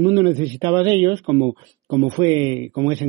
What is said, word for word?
El mundo necesitaba de ellos, como, como fue, como es en